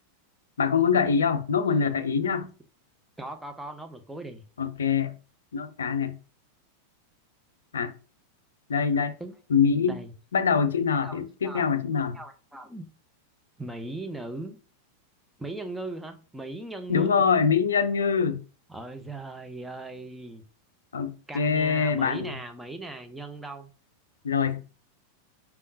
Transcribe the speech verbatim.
Bạn có muốn gợi ý không? Nốt một lượt gợi ý nhá. có có có nốt lượt cuối đi. Ok, nốt cái này. À, đây đây. Mỹ. Đây. Bắt đầu chữ N, tiếp, tiếp theo là chữ N. Mỹ nữ. Mỹ nhân ngư hả? Mỹ nhân ngư. Đúng rồi, Mỹ nhân ngư. Ôi trời ơi. Ok. Căng nha. Mỹ bạn... nè, Mỹ nè, nhân đâu? Rồi.